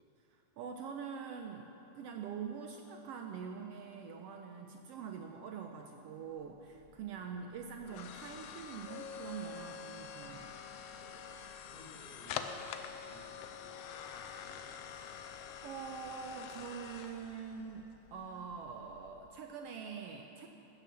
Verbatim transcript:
어 저는 그냥 너무 심각한 내용의 영화는 집중하기 너무 어려워 가지고 그냥 일상적인 타임킬링 있는 그런 영화 보는 편이에요. 어 저는 어 최근에 책